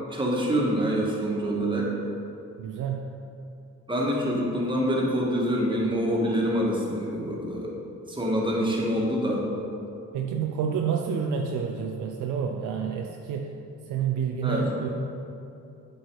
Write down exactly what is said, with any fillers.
Çalışıyorum ya yazılımcı olarak. Güzel. Ben de çocukluğumdan beri kod yazıyorum. Benim o hobilerim arasında bu arada. Sonradan işim oldu da. Peki bu kodu nasıl ürüne çevireceğiz mesela o? Yani eski senin bilgini He.